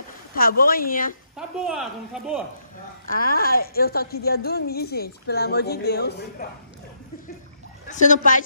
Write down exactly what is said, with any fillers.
Tá boinha? Tá boa, não tá boa? Ah, eu só queria dormir, gente. Pelo amor de Deus. Você não pode